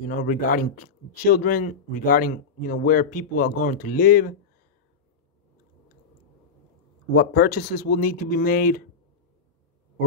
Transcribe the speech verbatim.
you know, regarding children, regarding, you know, where people are going to live, what purchases will need to be made,